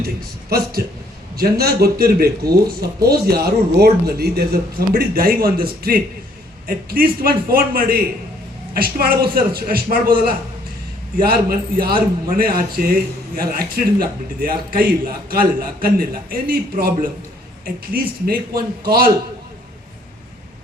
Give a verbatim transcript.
First ಜನ ಗೊತ್ತಿರಬೇಕು, suppose ಯಾರು ರೋಡ್ ನಲ್ಲಿ there is somebody dying on the street, at least ಒಂದು ಫೋನ್ ಮಾಡಿ. ಅಷ್ಟು ಮಾಡ್ಬೋದು ಸರ್, ಅಷ್ಟು ಮಾಡ್ಬೋದಲ್ಲ. ಯಾರ ಮನೆ ಯಾರ ಮನೆ ಆಚೆ ಯಾರು ಆಕ್ಸಿಡೆಂಟ್ ಆಗ್ಬಿಟ್ಟಿದೆ, ಯಾರ ಕೈ ಇಲ್ಲ, ಕಾಲಿಲ್ಲ, ಕಣ್ಣಿಲ್ಲ, any problem, at least make one call.